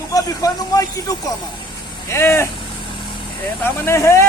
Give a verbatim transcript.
বিষয়নো মই কিটো কম এ তাৰমানে হে